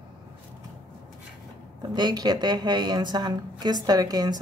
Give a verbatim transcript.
तो देख लेते हैं ये इंसान किस तरह के इंसान